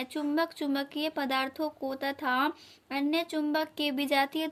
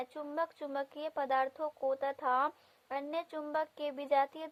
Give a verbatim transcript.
चुंबक चुंबकीय पदार्थों को तथा अन्य चुंबक के विजातीय